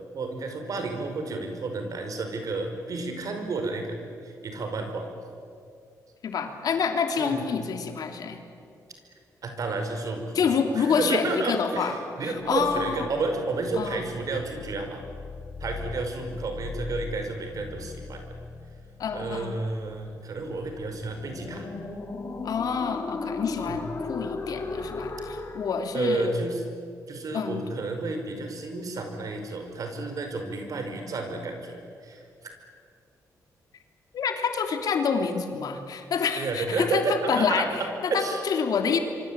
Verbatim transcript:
或应该说八零后或九零后的男生一个必须看过的那个一套漫画。是吧？哎，那那七龙珠你最喜欢谁？啊，当然是孙悟空。就如如果选一个的话，没有如果选一个，我们我们就排除掉主角嘛，排除掉孙悟空，因为这个应该是每个人都喜欢的。呃，可能我会比较喜欢贝吉塔。哦 ，OK， 你喜欢酷一点的是吧？我是，呃，就是就是我可能会比较欣赏那一种，他是那种屡败屡战的感觉。那他就是战斗民族嘛，那他那他他本来，那他就是我的一。